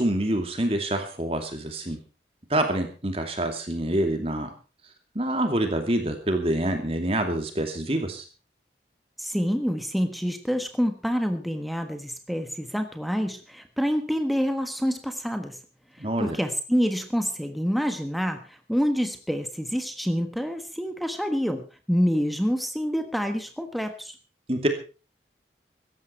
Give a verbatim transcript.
sumiu sem deixar fósseis, assim, dá pra en encaixar, assim, ele na na árvore da vida pelo D N A das espécies vivas? Sim, os cientistas comparam o D N A das espécies atuais para entender relações passadas, porque Olha, assim eles conseguem imaginar onde espécies extintas se encaixariam, mesmo sem detalhes completos. inte